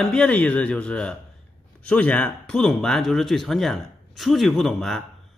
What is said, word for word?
班别的意思就是，首先普通班就是最常见的，初级普通班